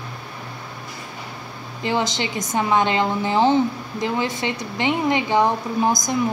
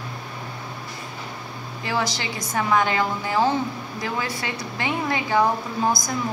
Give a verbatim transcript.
Eu achei que esse amarelo neon deu um efeito bem legal para o nosso emoji.